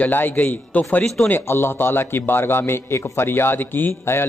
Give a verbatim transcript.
जलाई गई तो फरिश्तों ने अल्लाह ताला की बारगाह में एक फरियाद की,